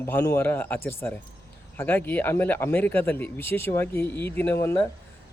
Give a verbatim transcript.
ಭಾನುವಾರ ಆಚರಿಸ್ತಾರೆ. ಹಾಗಾಗಿ ಆಮೇಲೆ ಅಮೇರಿಕಾದಲ್ಲಿ ವಿಶೇಷವಾಗಿ ಈ ದಿನವನ್ನು